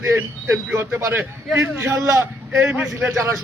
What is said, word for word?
MP হতে পারে ইনশাআল্লাহ। এই মিছিলে যারা